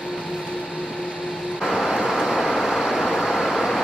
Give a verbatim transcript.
(no speech)